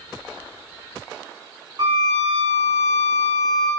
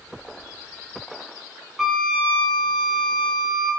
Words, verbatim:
(no speech)